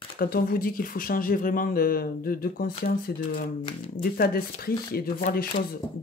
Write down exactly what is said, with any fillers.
Quand on vous dit qu'il faut changer vraiment de, de, de conscience et d'état d'esprit et de voir les choses